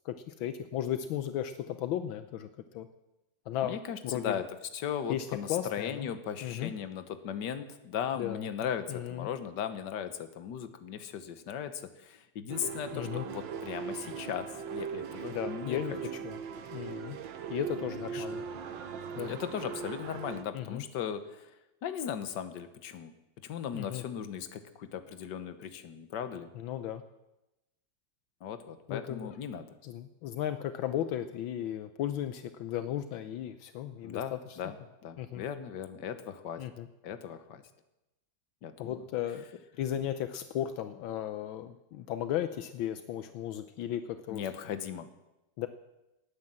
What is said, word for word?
каких-то этих. Может быть, с музыкой что-то подобное тоже как-то вот. Она Мне кажется, да, вроде это все вот по песня классная, да? настроению, по Мгм. ощущениям на тот момент. Да, Да. мне нравится это Мгм. мороженое, да, мне нравится эта музыка, мне все здесь нравится. Единственное то, что Мгм. вот прямо сейчас я этого Да, не я не хочу. хочу. Мгм. И это тоже Так что нормально. Да. это тоже абсолютно нормально, да, потому Мгм. что, ну, я не знаю на самом деле почему. Почему нам на все Мгм. нужно искать какую-то определенную причину, не правда ли? Ну да. Вот-вот, Мы как бы поэтому не надо. зн- знаем, как работает, и пользуемся, когда нужно, и все, и Да, достаточно. да, да, Мгм. верно, верно. Этого хватит, Мгм. этого хватит, я А вот думаю. э, при занятиях спортом э, помогаете себе с помощью музыки или как-то вот... Необходимо. Да?